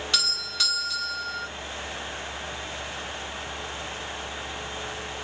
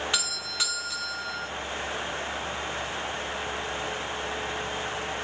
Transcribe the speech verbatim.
(no speech)